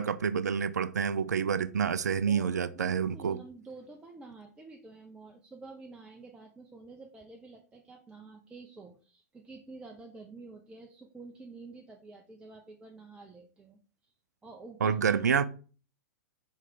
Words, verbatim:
कपड़े बदलने पड़ते हैं, वो कई बार इतना असहनीय हो जाता है उनको। बिल्कुल, हम दो दो बार नहाते भी तो हैं, मॉर सुबह भी नहाएंगे, रात में सोने से पहले भी लगता है कि आप नहा के ही सो, क्योंकि इतनी ज्यादा गर्मी होती है, सुकून की नींद ही तभी आती है जब आप एक बार नहा लेते हो। और ऊपर और से गर्मियाँ